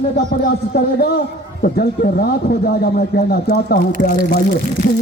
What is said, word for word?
का प्रयास करेगा तो जल के राख हो जाएगा। मैं कहना चाहता हूं प्यारे भाइयों।